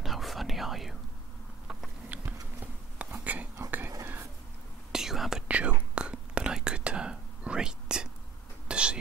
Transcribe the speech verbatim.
How funny are you? Okay, okay. Do you have a joke that I could uh, rate to see